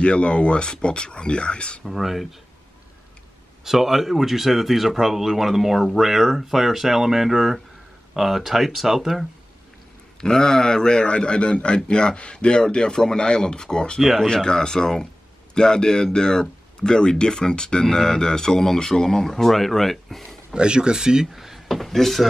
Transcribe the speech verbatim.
yellow uh, spots around the eyes. Right. So uh, would you say that these are probably one of the more rare fire salamander uh, types out there? Ah, uh, rare. I, I don't. I, yeah, they are. They are from an island, of course, yeah, Corsica. Yeah. So, yeah, they're they're very different than mm-hmm. uh, the salamander salamander. Right, right. As you can see, this uh,